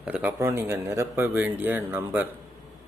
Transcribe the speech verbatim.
அதுக்கப்புறம் நீங்கள் நிரப்ப வேண்டிய நம்பர்